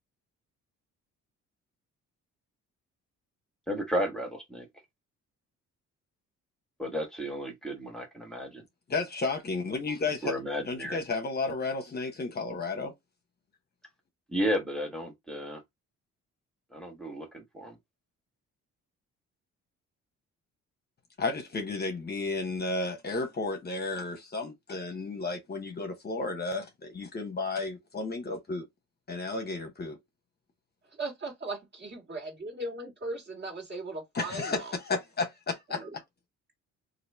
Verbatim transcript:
Never tried rattlesnake, but that's the only good one I can imagine. That's shocking. Wouldn't you guys have, don't you guys have a lot of rattlesnakes in Colorado? Yeah, but I don't. Uh, I don't go looking for them. I just figured they'd be in the airport there or something, like when you go to Florida, that you can buy flamingo poop and alligator poop. Like you, Brad. You're the only person that was able to find that.